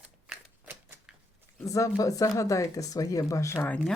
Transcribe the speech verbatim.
Загадайте своє бажання.